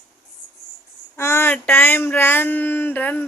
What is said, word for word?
Ah, time run, run.